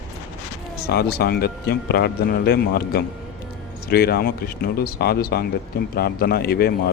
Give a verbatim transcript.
సాధు సాంగత్యం ప్రార్థనలే మార్గం. శ్రీరామకృష్ణుడు సాధు సాంగత్యం ప్రార్థన ఇవే మార్గం.